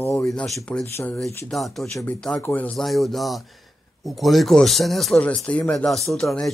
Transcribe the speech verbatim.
Ovi naši političari reći da, to će biti tako, jer znaju da ukoliko se ne slože s time da sutra neće